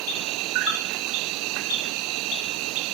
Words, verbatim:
(no speech)